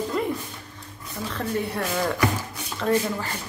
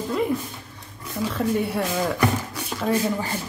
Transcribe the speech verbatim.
طوي غنخليه تقريبا واحد